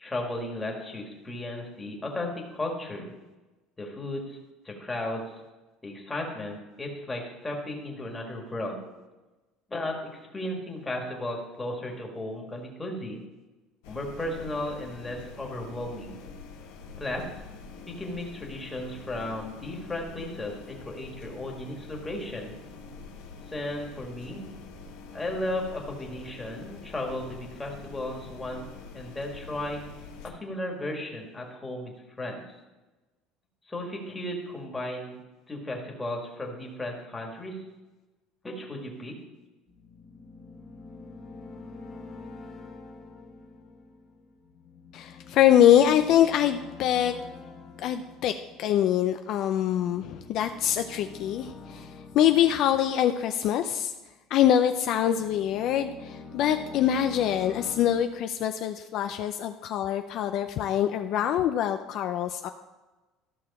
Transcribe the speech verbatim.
Traveling lets you experience the authentic culture, the foods, the crowds, the excitement. It's like stepping into another world. But experiencing festivals closer to home can be cozy, more personal, and less overwhelming. Plus, you can mix traditions from different places and create your own unique celebration. And for me, I love a combination, travel to big festivals once and then try a similar version at home with friends. So if you could combine two festivals from different countries, which would you pick? For me, I think I'd pick. I'd pick. I mean, um, that's a tricky. Maybe Holly and Christmas. I know it sounds weird, but imagine a snowy Christmas with flashes of color powder flying around while carols